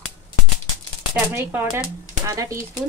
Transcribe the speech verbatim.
turmeric powder आधा tea spoon,